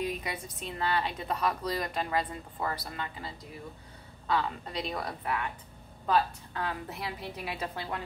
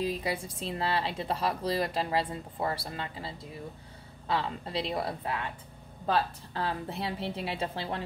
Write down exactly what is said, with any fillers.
You guys have seen that. I did the hot glue. I've done resin before, so I'm not going to do um, a video of that. But um, the hand painting, I definitely want to